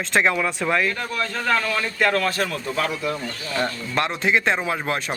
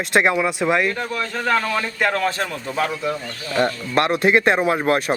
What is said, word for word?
বয়সটা কেমন আছে ভাই? এটার বয়স আছে আনুমানিক তেরো মাসের মতো, বারো তেরো মাস। বারো থেকে তেরো মাস বয়স।